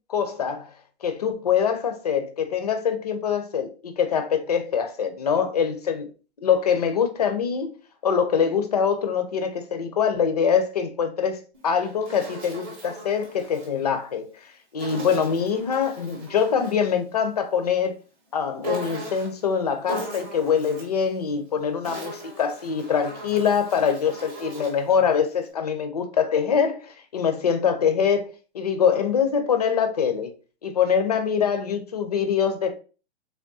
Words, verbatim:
cosa que tú puedas hacer, que tengas el tiempo de hacer y que te apetece hacer, ¿no? El, lo que me gusta a mí o lo que le gusta a otro no tiene que ser igual. La idea es que encuentres algo que a ti te gusta hacer, que te relaje. Y bueno, mi hija, yo también me encanta poner um, un incienso en la casa y que huele bien y poner una música así tranquila para yo sentirme mejor. A veces a mí me gusta tejer y me siento a tejer y digo, en vez de poner la tele y ponerme a mirar YouTube videos de